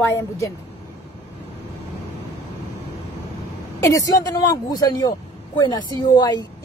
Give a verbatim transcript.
Wayan bujen. Eni sionte no wan gusal niyo kwena C O I